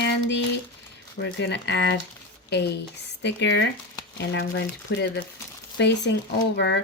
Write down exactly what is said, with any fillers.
candy. We're gonna add a sticker, and I'm going to put it facing over